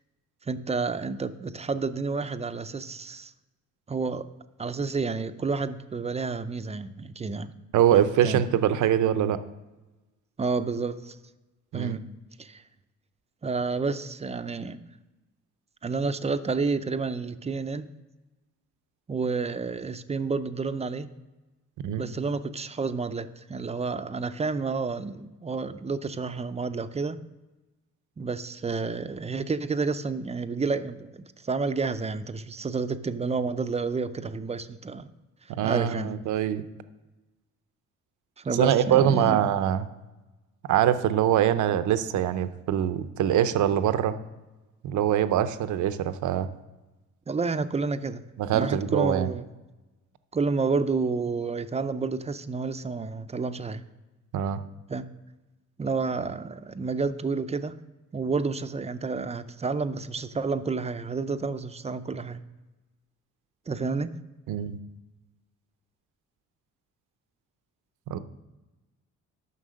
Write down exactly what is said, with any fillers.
فانت انت بتحدد دين واحد على اساس، هو على اساس إيه؟ يعني كل واحد بيبقى ليها ميزة يعني اكيد يعني هو عن efficient التاني. بالحاجة دي ولا لأ؟ اه بالظبط. مم. فاهم. آه بس يعني اللي انا اشتغلت عليه تقريبا الكي ان ان، وسبين برضه اتدربنا عليه. بس مم. اللي هو ما كنتش حافظ معادلات، يعني اللي هو انا فاهم هو هو الدكتور شرح لنا المعادلة وكده. بس آه، هي كده كده اصلا يعني بتجيلك، بتتعمل جاهزة، يعني انت مش بتستطيع تكتب نوع معادلات رياضية وكده في البايثون، انت عارف يعني. اه طيب. بس انا ايه فبس برضه يعني. ما عارف اللي هو ايه، انا لسه يعني في ال... في القشرة اللي بره، اللي هو ايه بقشر القشرة، والله احنا كلنا كده، فدخلت الواحد كل لجوه يعني. ما كل ما برضو يتعلم برضو تحس ان هو لسه ما اتعلمش حاجة. اه. فاهم. لو المجال طويل وكده، وبرضه مش هت... يعني انت هتتعلم بس مش هتتعلم كل حاجة، هتفضل تتعلم بس مش هتتعلم كل حاجة. انت فاهمني؟ مم.